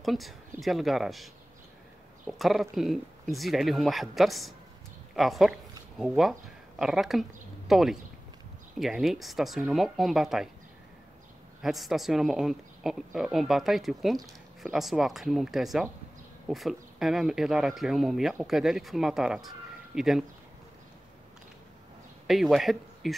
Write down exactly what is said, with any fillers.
كنت ديال الكراج، وقررت نزيد عليهم واحد الدرس اخر هو الركن الطولي، يعني ستاسيونمون اون باتاي. هاد ستاسيونمون اون باتاي تيكون في الاسواق الممتازه وفي امام الادارات العموميه وكذلك في المطارات. اذا اي واحد